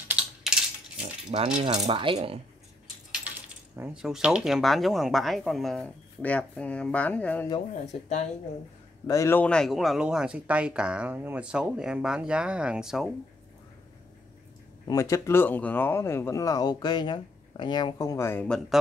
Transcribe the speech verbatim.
Đấy, bán như hàng bãi. Đấy, xấu xấu thì em bán giống hàng bãi, còn mà đẹp em bán giống hàng xách tay. Đây lô này cũng là lô hàng xách tay cả, nhưng mà xấu thì em bán giá hàng xấu. Nhưng mà chất lượng của nó thì vẫn là ok nhá, anh em không phải bận tâm.